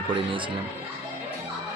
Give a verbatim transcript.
করে নিয়েছিলাম।